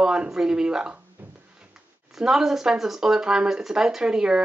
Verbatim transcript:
on really really well. It's not as expensive as other primers. It's about thirty euro